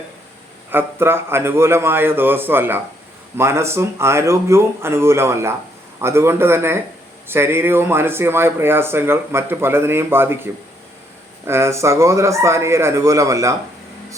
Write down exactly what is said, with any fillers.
അത്ര അനുകൂലമായ ദിവസമല്ല, മനസ്സും ആരോഗ്യവും അനുകൂലമല്ല. അതുകൊണ്ട് തന്നെ ശാരീരികവും മാനസികമായ പ്രയാസങ്ങൾ മറ്റു പലതിനെയും ബാധിക്കും. സഹോദര സ്ഥാനീയർ അനുകൂലമല്ല.